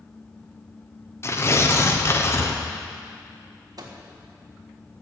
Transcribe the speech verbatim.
(no speech)